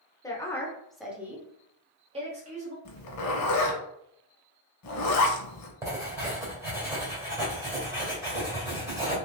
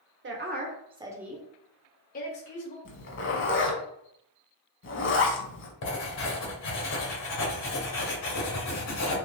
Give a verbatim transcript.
"There are," said he, "inexcusable..."